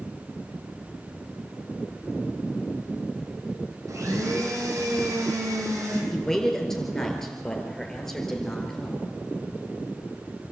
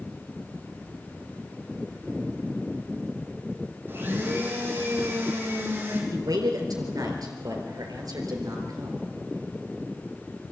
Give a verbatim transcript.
He waited until night, but her answer did not come.